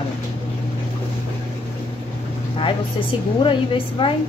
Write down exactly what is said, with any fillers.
Aí você segura e vê se vai